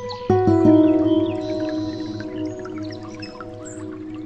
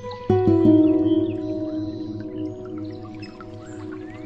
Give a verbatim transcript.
(no speech)